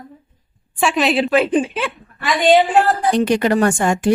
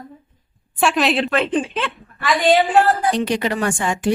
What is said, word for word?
సగం ఎగిరిపోయింది. ఇంకెక్కడ మా సాత్వి